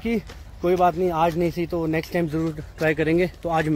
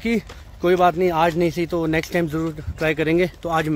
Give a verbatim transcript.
कि कोई बात नहीं, आज नहीं सी तो नेक्स्ट टाइम ज़रूर ट्राई करेंगे। तो आज